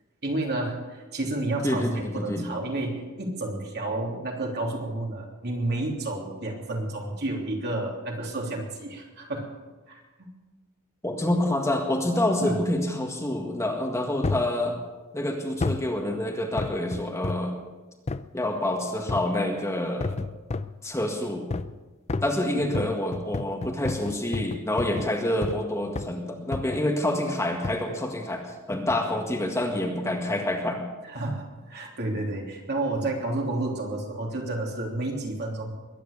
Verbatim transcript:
因为呢，其实你要对对对超时间你不对对，能超，因为一整条那个高速公路呢，你每走两分钟就有一个那个摄像机。哇，这么夸张！我知道是不可以嗯，超速，然然后他那个租车给我的那个大哥也说，呃，要保持好那个车速，但是因为可能我我不太熟悉，然后也开着摩托很那边，因为靠近海，台东靠近海，很大风，基本上也不敢开太快。对对对，那么我在高速公路走的时候，就真的是没几分钟